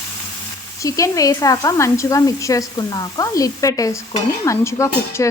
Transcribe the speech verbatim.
chicken వేసాక మంచిగా mix చేసుకున్నాక లిడ్ పెట్టేసుకొని మంచిగా కుక్